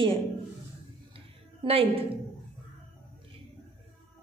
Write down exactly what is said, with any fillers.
है। नाइन्थ,